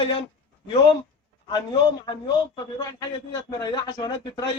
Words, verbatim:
يوم عن يوم عن يوم، فبيروح الحاجه ديت مريحه، جوانات بتريح.